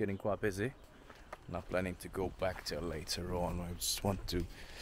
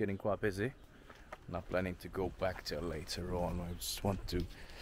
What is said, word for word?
getting quite busy. Not planning to go back till later on. I just want to